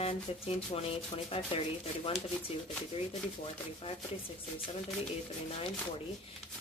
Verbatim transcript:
ten, fifteen, twenty, twenty-five, thirty, thirty-one, thirty-two, thirty-three, thirty-four, thirty-five, thirty-six, thirty-seven, thirty-eight, thirty-nine, forty,